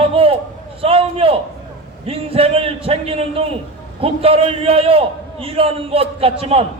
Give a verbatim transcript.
하고 싸우며 민생을 챙기는 등 국가를 위하여 일하는 것 같지만